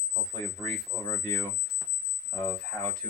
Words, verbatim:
hopefully a brief overview of how to